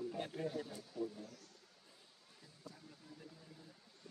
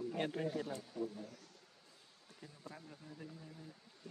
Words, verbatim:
Iya,